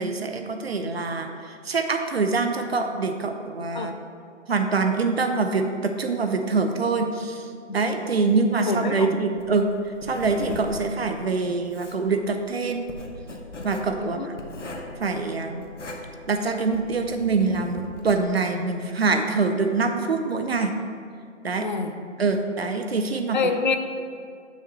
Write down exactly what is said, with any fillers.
Thầy sẽ có thể là set up thời gian cho cậu để cậu uh, hoàn toàn yên tâm vào việc tập trung vào việc thở thôi. Đấy thì nhưng mà sau đấy thì ừ, sau đấy thì cậu sẽ phải về và cậu luyện tập thêm, và cậu uh, phải uh, đặt ra cái mục tiêu cho mình là một tuần này mình phải thở được năm phút mỗi ngày. Đấy ừ đấy thì khi mà Ê, nghe